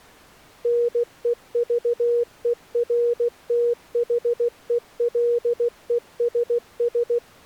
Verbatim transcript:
(no speech)